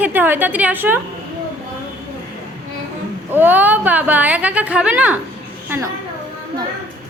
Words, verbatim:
খেতে হয়, তাড়াতাড়ি আসো। ও বাবা, একা একা খাবে না কেন?